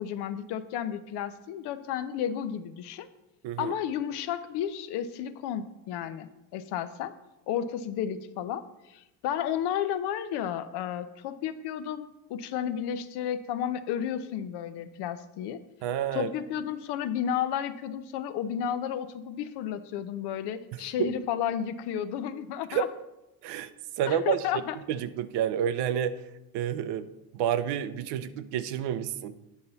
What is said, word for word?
kocaman dikdörtgen bir plastiğin dört tane Lego gibi düşün. Hı hı. Ama yumuşak bir e, silikon yani esasen. Ortası delik falan. Ben onlarla var ya e, top yapıyordum. Uçlarını birleştirerek tamamen örüyorsun böyle plastiği. Top He, yapıyordum, sonra binalar yapıyordum. Sonra o binalara o topu bir fırlatıyordum böyle. Şehri falan yıkıyordum. sen ama şey bir çocukluk yani öyle hani e, Barbie bir çocukluk geçirmemişsin.